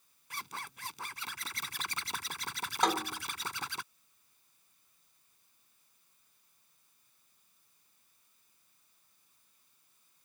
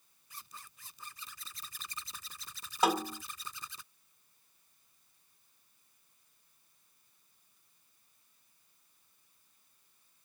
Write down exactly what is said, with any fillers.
(no speech)